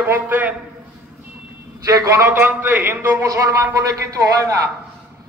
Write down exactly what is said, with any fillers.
বলতেন যে গণতন্ত্রে হিন্দু মুসলমান বলে কিছু হয় না,